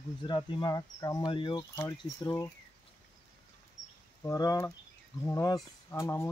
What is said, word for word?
गुजराती में कामळियो, खड़चित्रो, करण, घोणस आ नामों